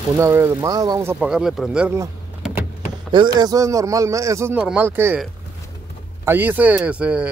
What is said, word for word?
Una vez más vamos a apagarla y prenderla. Eso es normal, eso es normal que allí se, se